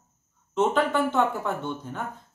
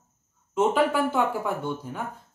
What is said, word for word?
total pen तो आपके पास दो थे ना,